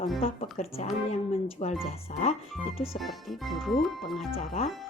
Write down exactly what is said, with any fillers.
Contoh pekerjaan yang menjual jasa itu seperti guru, pengacara,